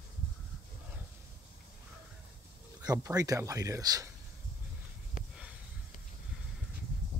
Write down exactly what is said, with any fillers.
Look how bright that light is.